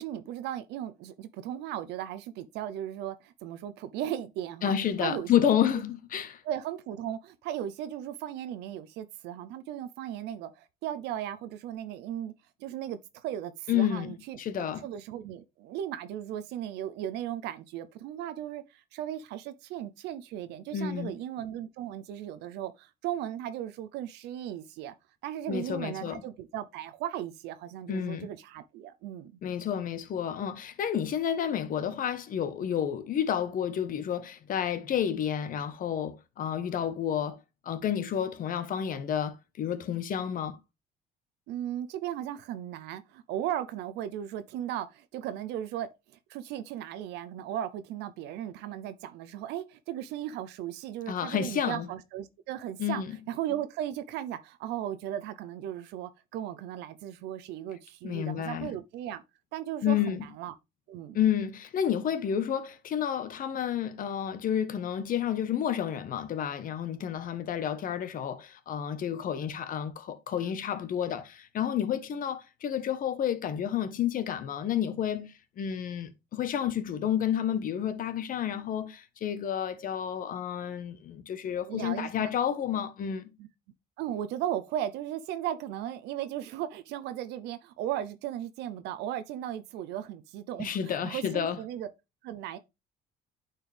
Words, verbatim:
是你不知道用就普通话，我觉得还是比较就是说怎么说普遍一点啊，哈。是的，它有些普通。对，很普通。它有些就是说方言里面有些词哈，他们就用方言那个调调呀，或者说那个音，就是那个特有的词哈，你嗯，去是的。说的时候，你立马就是说心里有有那种感觉。普通话就是稍微还是欠欠缺一点，就像这个嗯。英文跟中文，其实有的时候中文它就是说更诗意一些，但是这个没错英文呢，它没错。就比较白话一些，好像就是说这个嗯。差别，嗯。没错没错，嗯。那你现在在美国的话，有有遇到过就比如说在这边，然后，呃，遇到过，呃，跟你说同样方言的，比如说同乡吗？嗯，这边好像很难，偶尔可能会就是说听到就可能就是说出去去哪里呀，可能偶尔会听到别人他们在讲的时候，诶，这个声音好熟悉，就是啊，他这个语调很像。好熟悉，对，很像。嗯。然后又会特意去看一下，哦，我觉得他可能就是说跟我可能来自说是一个区域的，好像会明白。有这样，但就是说很嗯。难了，嗯。嗯，那你会比如说听到他们，呃，就是可能街上就是陌生人嘛，对吧？然后你听到他们在聊天儿的时候，呃，这个口音差呃，口口音差不多的，然后你会听到这个之后会感觉很有亲切感吗？那你会嗯，会上去主动跟他们比如说搭个讪，然后这个叫嗯，就是互相打下聊一下。招呼吗？嗯。嗯，我觉得我会，就是现在可能因为就是说生活在这边，偶尔是真的是见不到，偶尔见到一次我觉得很激动，是的然后是的。心情那个很难